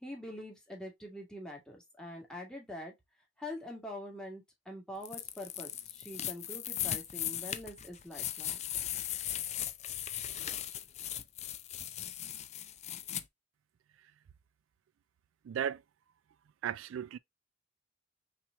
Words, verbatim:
He believes adaptability matters and added that health empowerment empowers purpose. She concluded by saying wellness is lifelong. That absolutely